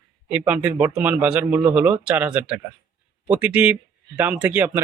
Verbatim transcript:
এই পাম্পটির বর্তমান বাজার মূল্য হলো চার হাজার টাকা। প্রতিটি দাম থেকে আপনারা